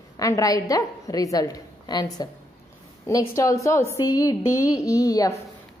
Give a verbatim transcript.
and write the result answer. Next also C, D, E, F.